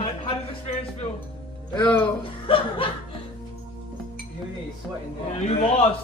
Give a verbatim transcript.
How, how does this experience feel? Ew. You're getting sweat in there. Yeah, you lost.